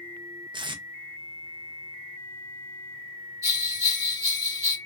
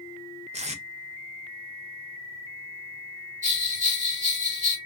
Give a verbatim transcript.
(no speech)